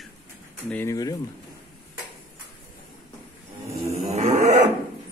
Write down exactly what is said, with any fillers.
Neyini görüyor musun?